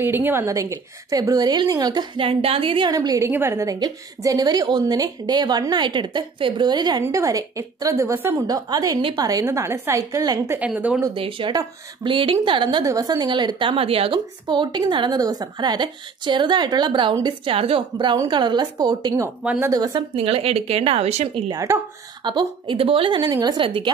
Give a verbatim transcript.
Bleeding വന്നതെങ്കിൽ, ഫെബ്രുവരിയിൽ നിങ്ങൾക്ക് രണ്ടാം തീയതിയാണ് ബ്ലീഡിങ് വരുന്നതെങ്കിൽ ജനുവരി ഒന്നിനെ ഡേ വൺ ആയിട്ടെടുത്ത് ഫെബ്രുവരി രണ്ട് വരെ എത്ര ദിവസമുണ്ടോ അത് എണ്ണി പറയുന്നതാണ് സൈക്കിൾ ലെങ്ത് എന്നതുകൊണ്ട് ഉദ്ദേശിച്ചത് കേട്ടോ. ബ്ലീഡിങ് നടന്ന ദിവസം നിങ്ങൾ എടുത്താൽ മതിയാകും. സ്പോട്ടിങ് നടന്ന ദിവസം, അതായത് ചെറുതായിട്ടുള്ള ബ്രൗൺ ഡിസ്ചാർജോ ബ്രൗൺ കളറുള്ള സ്പോട്ടിങ്ങോ വന്ന ദിവസം നിങ്ങൾ എടുക്കേണ്ട ആവശ്യം ഇല്ല കേട്ടോ. അപ്പോൾ ഇതുപോലെ തന്നെ നിങ്ങൾ ശ്രദ്ധിക്കുക.